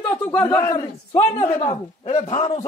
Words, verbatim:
तो तू घर घर कर सोना दे बाबू। अरे धान